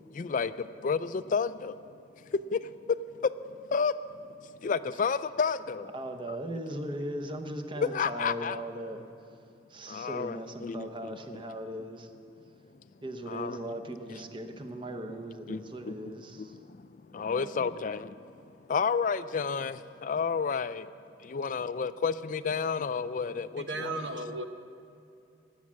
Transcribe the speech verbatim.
You like the Brothers of Thunder. You like the Sons of Thunder. I don't know. It is what it is. I'm just kind of tired of all the silliness on Clubhouse and how it is. It is what it is. A lot of people are scared to come in my rooms. It is what it is. Oh, it's okay. All right, John. All right. You want to what, question me down or what? What down or what?